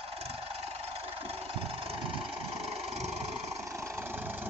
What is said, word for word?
(no speech)